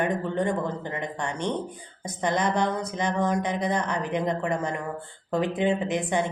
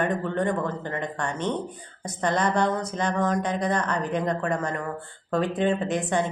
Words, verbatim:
వాడు గుళ్ళోనే భగవంతుడు కానీ స్థలాభావం శిలాభావం అంటారు కదా, ఆ విధంగా కూడా మనం పవిత్రమైన ప్రదేశానికి